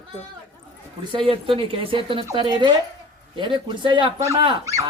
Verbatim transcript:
కుడిసై ఎత్తు నీకేసి ఎత్తునిస్తారు ఏదే ఏదే కుడిసై అప్పన్నా